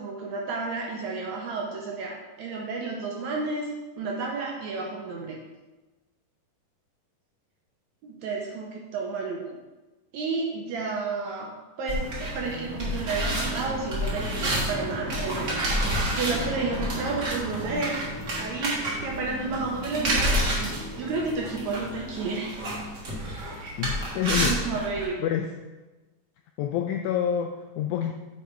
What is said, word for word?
con una tabla y se había bajado, entonces salía el nombre de los dos manes, una tabla y debajo un nombre. Entonces como que todo maluco. Y ya, pues, para el que no lo había contado, sí, no me necesito para nada. Yo lo que le dije contado, pues no sé, ahí, que apenas nos bajamos de los días. Yo creo que tu equipo no te quiere. Pues, un poquito, un poquito.